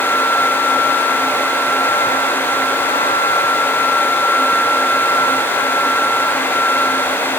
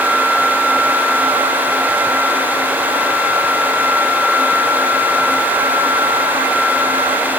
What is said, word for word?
(no speech)